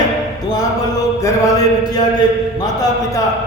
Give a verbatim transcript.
तो वहाँ पर लोग घर वाले बिटिया के माता पिता